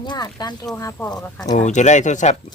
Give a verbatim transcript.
ญาติการโทรหาพ่อกับค่ะโอ้จะได้โทรศัพท์